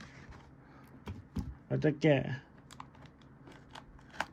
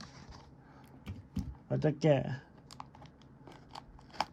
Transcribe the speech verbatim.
เราจะแกะ